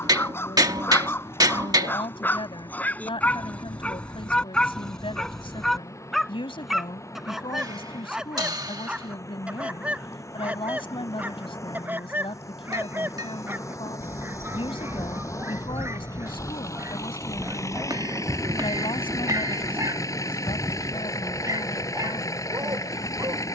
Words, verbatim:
together, not having come to a place where it seemed better to separate. Years ago, before I was through school, I was to have been married, but I lost my mother just then and was left the care of my family and father. Years ago, before I was through school, I was to have been married, but I lost my mother just then and was left the care of my family and father.